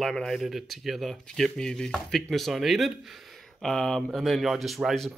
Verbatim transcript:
laminated it together to get me the thickness I needed. Um, and then I just razor